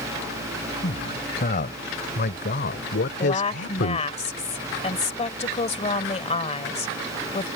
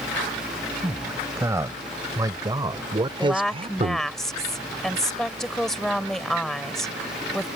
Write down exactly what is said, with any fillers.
God, my God, what has happened? Black masks and spectacles round the eyes, with